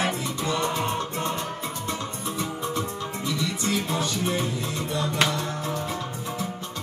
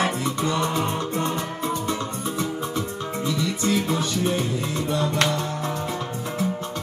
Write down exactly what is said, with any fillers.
ìjọba ìdí tí mo ṣe bàbá.